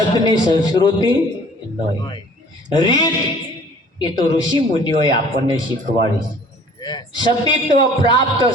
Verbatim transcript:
ભારતની સંસ્કૃતિ નહીં. રીત એ તો ઋષિ મુનિઓએ આપણને શીખવાડી. સતીત્વ પ્રાપ્ત